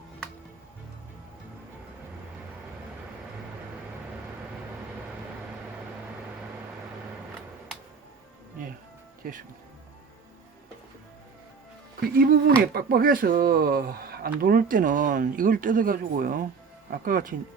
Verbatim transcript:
예, 됐습니다. 그 이 부분이 빡빡해서 안 돌을 때는 이걸 뜯어 가지고요, 아까 같이